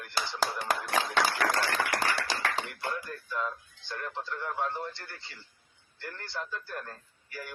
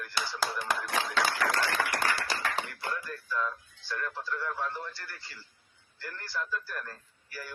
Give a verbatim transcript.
मी परत एकदा सगळ्या पत्रकार बांधवांचे देखील ज्यांनी सातत्याने या